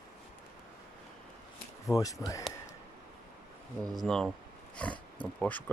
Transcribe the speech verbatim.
Восьмий. Знов на пошуках.